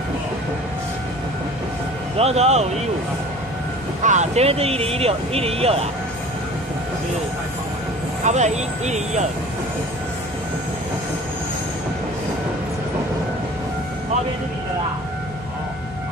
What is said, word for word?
左手五一五啊，前面是一零一六，一零一二啦，是啊，不对，一一零一二。后面是你的啦。